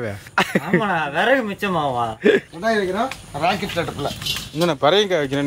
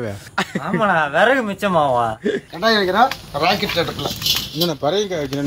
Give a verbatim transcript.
ஆமாடா விறகு மிச்சமாவா கடாய் வைக்கிறோம் ராக்கெட் அடுப்புல இன்னும் பறையங்க வைக்கிறேன்